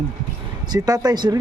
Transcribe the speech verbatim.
Si Tatay Sir